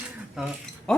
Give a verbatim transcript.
Uh,